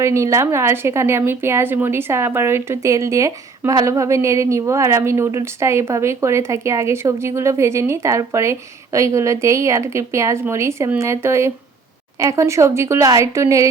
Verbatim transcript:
করে নিলাম আর সেখানে আমি পেঁয়াজ মরিচ আর আবারও একটু তেল দিয়ে ভালোভাবে নেড়ে নিব। আর আমি নুডলসটা এভাবেই করে থাকি, আগে সবজিগুলো ভেজে নিই তারপরে ওইগুলো দেই আর কি পেঁয়াজ মরিচ। তো এখন সবজিগুলো আর একটু নেড়ে